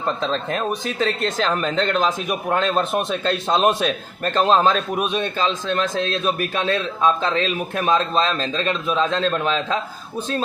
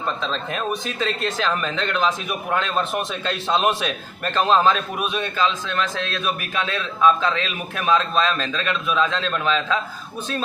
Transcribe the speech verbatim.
पत्थर रखे हैं। उसी तरीके से हम महेंद्रगढ़ वासी जो पुराने वर्षों से कई सालों से मैं कहूँगा हमारे पूर्वजों के काल समय से ये जो बीकानेर आपका रेल मुख्य मार्ग वाया महेंद्रगढ़ जो राजा ने बनवाया था उसी